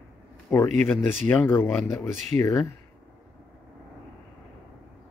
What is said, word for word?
or even this younger one that was here.